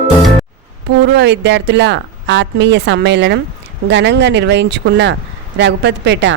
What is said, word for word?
పూర్వ విద్యార్థుల ఆత్మీయ సమ్మేళనం ఘనంగా నిర్వహించుకున్న రఘుపతిపేట